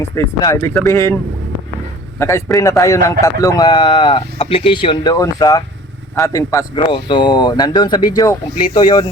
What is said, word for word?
stage na. Ibig sabihin, naka-spray na tayo ng tatlong uh, application doon sa ating fast grow. So, nandun sa video, kumpleto yon.